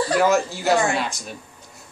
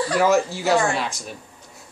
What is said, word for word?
You know what? You guys All were right. an accident.